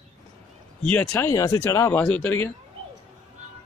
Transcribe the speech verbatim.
ये अच्छा है, यहाँ से चढ़ा वहाँ से उतर गया।